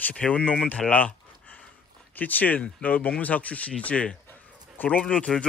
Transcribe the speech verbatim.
역시 배운 놈은 달라. 키친, 너 먹문사학 출신이지? 그럼요, 되죠.